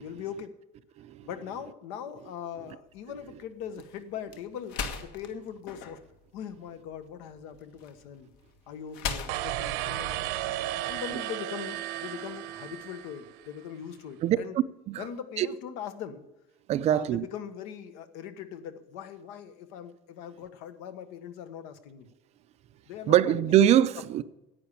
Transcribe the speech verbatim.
you'll be okay. But now, now uh, even if a kid is hit by a table, the parent would go so, oh my God, what has happened to my son? Are you okay? And then they become, they become habitual to it. They become used to it. They, And when the parents don't ask them, uh, they exactly. become very uh, irritative that why, why, if I'm, if I've got hurt, why my parents are not asking me? They are not But do panicking. you f-